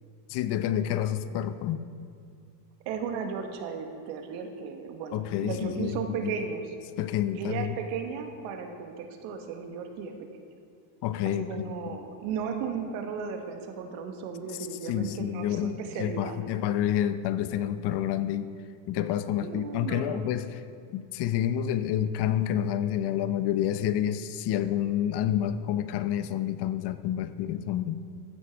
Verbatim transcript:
Sí, depende de qué raza es tu perro, ¿no? Es una Yorkshire Terrier que, bueno, Ok, los sí, Yorkies sí, son pequeños. es pequeño, está Ella es bien. pequeña para el contexto de ser un Yorkie, es pequeña. Ok, Así que no, no es un perro de defensa contra un zombie, sí, definitivamente sí, no es su yo, especialidad. epa, epa, yo dije, tal vez tengas un perro grande y, y te puedas convertir. No, Aunque no, no. pues, si seguimos el, el canon que nos han enseñado la mayoría de series, si algún animal come carne de zombie, también se va a convertir en zombie.